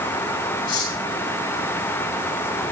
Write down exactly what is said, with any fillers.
(no speech)